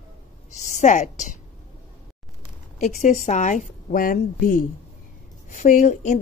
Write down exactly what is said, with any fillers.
Set. Exercise one B. Fill in